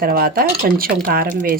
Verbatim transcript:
తర్వాత కొంచెం కారం వేసి